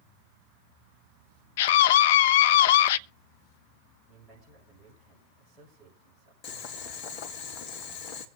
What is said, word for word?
The inventor of the new pen associated himself with